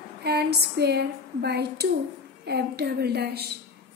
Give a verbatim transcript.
and square by two f double dash.